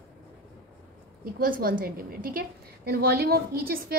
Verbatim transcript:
Equals one centimetre, ठीक है। Then volume of each sphere